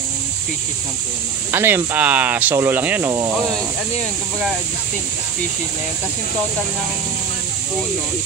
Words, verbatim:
species lang po. Ano yung uh, solo lang yun? O? Oh, ano yun, kumbaga distinct species na yun. Tapos yung total ng puno